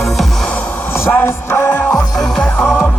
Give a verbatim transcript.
Przez te oczy, te oczy